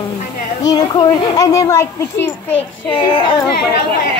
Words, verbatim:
unicorn, and then like the cute picture. Oh my god.